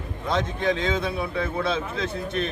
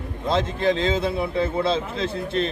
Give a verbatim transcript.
రాజకీయాలు ఏ విధంగా ఉంటాయో కూడా విశ్లేషించి